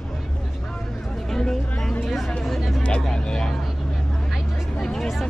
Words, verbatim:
Ăn đi, ba ăn đi. Cả nhà người ăn.